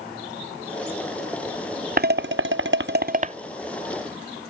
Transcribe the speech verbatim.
(no speech)